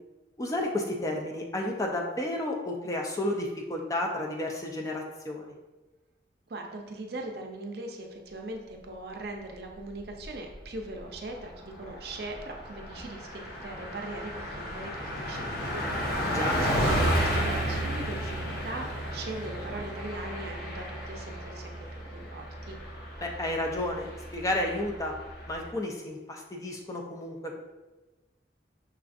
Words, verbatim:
Usare questi termini aiuta davvero o crea solo difficoltà tra diverse generazioni? Guarda, utilizzare termini inglesi effettivamente può rendere la comunicazione più veloce tra chi li conosce, però come dici rischia di creare barriere con chi magari preferisce l'italiano. Già, Utilizzare subito difficoltà, scegliere parole italiane aiuta tutti a sentirsi anche più coinvolti. beh, hai ragione, spiegare aiuta, ma alcuni si infastidiscono comunque